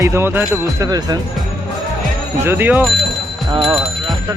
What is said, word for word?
ইতিমধ্যে হয়তো বুঝতে পেরেছেন, যদিও রাস্তা